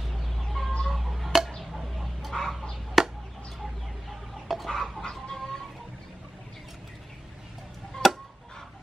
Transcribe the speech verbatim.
(no speech)